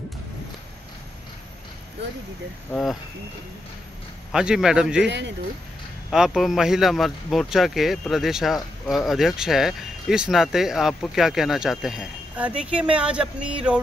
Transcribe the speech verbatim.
हाँ जी मैडम जी, आप महिला मोर्चा के प्रदेश अध्यक्ष है, इस नाते आप क्या कहना चाहते हैं? देखिए, मैं आज अपनी रोड